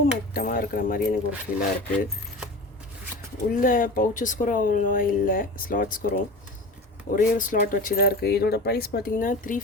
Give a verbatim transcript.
மொத்தமாக இருக்கிற மாதிரி எனக்கு ஒரு ஃபீலாக இருக்குது. உள்ள பவுச்சஸ் கூட அவ்வளோவா இல்லை, ஸ்லாட்ஸ் கூட ஒரே ஒரு ஸ்லாட் வச்சு தான் இருக்குது. இதோட ப்ரைஸ் பார்த்தீங்கன்னா த்ரீ